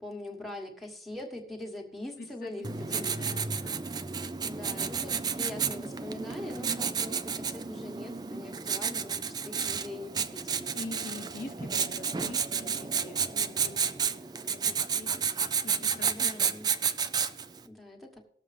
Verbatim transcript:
Помню, брали кассеты, перезаписывали их. Да, это приятные воспоминания, но сейчас, может, кассет уже нет, это не актуально, может, их уже и не купить. И, и диски, да, это так.